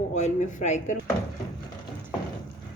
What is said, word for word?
oil में fry कर